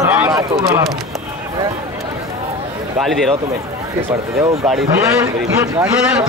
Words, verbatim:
गाली दे रहा हूँ तुम्हें, पढ़ते थे वो गाड़ी